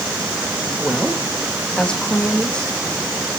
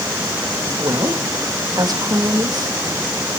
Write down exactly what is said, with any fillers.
Well, of course,